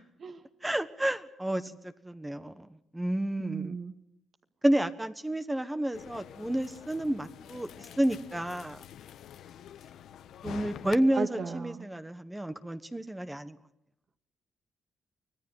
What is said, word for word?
어 진짜 그렇네요. 음. 음. 근데 약간 취미 생활 하면서 돈을 쓰는 맛도 있으니까 돈을 벌면서 취미 맞아요. 생활을 하면 그건 취미 생활이 아닌 것 같아요.